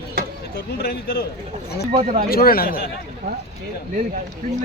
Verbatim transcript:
చూడండి